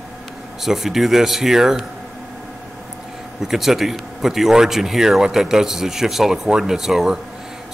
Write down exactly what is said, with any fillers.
So if you do this here, we can set the put the origin here. What that does is it shifts all the coordinates over.